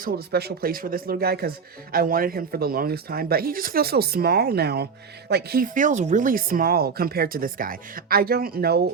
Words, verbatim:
hold a special place for this little guy because I wanted him for the longest time, but he just feels so small now. Like, he feels really small compared to this guy. I don't know